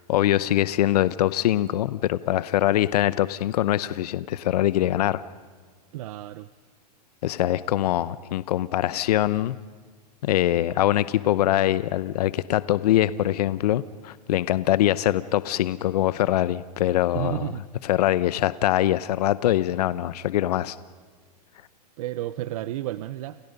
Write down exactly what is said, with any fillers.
Obvio sigue siendo del top cinco, pero para Ferrari estar en el top cinco no es suficiente. Ferrari quiere ganar. Claro. O sea, es como en comparación eh, a un equipo por ahí, al, al que está top diez, por ejemplo, le encantaría ser top cinco como Ferrari, pero Ferrari que ya está ahí hace rato y dice, no, no, yo quiero más. Pero Ferrari de igual manera